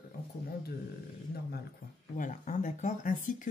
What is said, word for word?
en commande normale, quoi. Voilà, hein, d'accord. Ainsi que